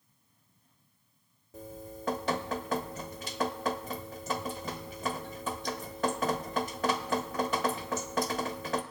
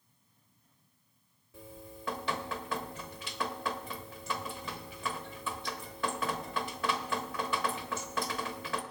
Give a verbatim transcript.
(no speech)